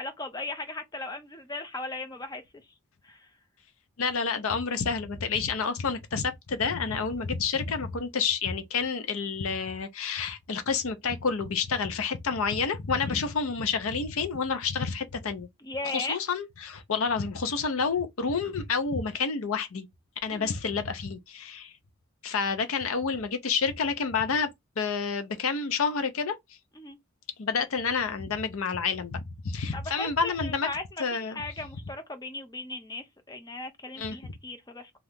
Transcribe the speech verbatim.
علاقة بأي حاجة، حتى لو قام زلزال حواليا ما بحسش. لا لا لا، ده امر سهل ما تقلقيش. انا اصلا اكتسبت ده، انا اول ما جيت الشركه ما كنتش يعني، كان ال- القسم بتاعي كله بيشتغل في حته معينه، وانا بشوفهم هم شغالين فين وانا اروح اشتغل في حته تانية. ياه. خصوصا، والله العظيم خصوصا لو روم او مكان لوحدي انا مم. بس اللي ابقى فيه. فده كان اول ما جيت الشركه، لكن بعدها ب- بكام شهر كده مم. بدات ان انا اندمج مع العالم بقى. أنا فمن بحس بعد ما ان ساعات اندمجت. ما فيش حاجة مشتركة بيني وبين الناس ان انا اتكلم مم. فيها كتير فبسكت.